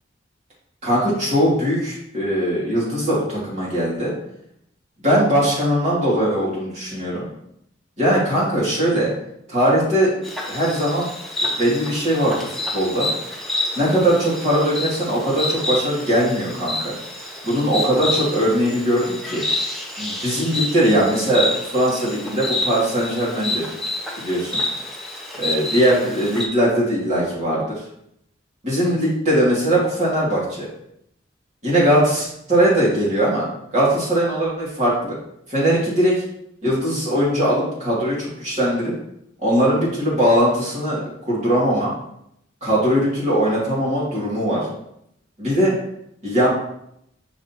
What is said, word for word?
Kanka çoğu büyük e, yıldız da bu takıma geldi. Ben başkanından dolayı olduğunu düşünüyorum. Yani kanka şöyle, tarihte her zaman belli bir şey vardır futbolda. Ne kadar çok para dönersen o kadar çok başarı gelmiyor kanka. Bunun o kadar çok örneğini gördük ki. Bizim ligler ya mesela Fransa Ligi'nde bu Paris Saint-Germain'dir biliyorsun. Ee, diğer e, liglerde de illaki vardır. Bizim ligde de mesela bu Fenerbahçe. Yine Galatasaray'a da geliyor ama Galatasaray'ın olayı farklı. Fener'inki direkt yıldız oyuncu alıp kadroyu çok güçlendirip onların bir türlü bağlantısını kurduramama, kadroyu bir türlü oynatamama durumu var. Bir de yan